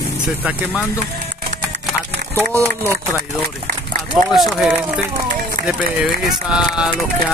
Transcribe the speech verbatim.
se está quemando a todos los traidores, a todos esos gerentes de PDVSA, a los que